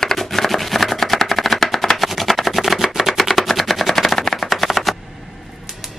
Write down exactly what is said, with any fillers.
(no speech)